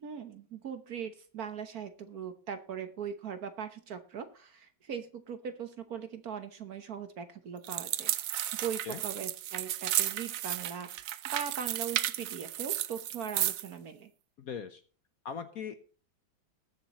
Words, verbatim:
হুম, Goodreads, Bangla সাহিত্য group, তারপরে বইঘর বা পাঠচক্র, ফেসবুক গ্রুপে প্রশ্ন করলে কিন্তু অনেক সময় সহজ ব্যাখ্যাগুলো পাওয়া যায়। বই ওকে। পোকা ওয়েবসাইট, তারপরে রিড বাংলা বা বাংলা উইকিপিডিয়াতেও তথ্য আর আলোচনা মেলে। বেশ। আমাকে